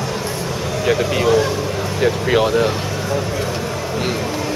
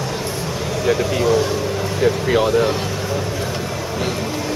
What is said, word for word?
You have to P O. You have to pre-order. Mm.